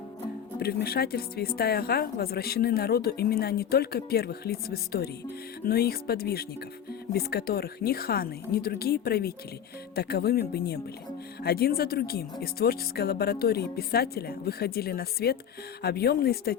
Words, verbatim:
При вмешательстве Истай-Ага возвращены народу имена не только первых лиц в истории, но и их сподвижников, без которых ни ханы, ни другие правители таковыми бы не были. Один за другим из творческой лаборатории писателя выходили на свет объемные статьи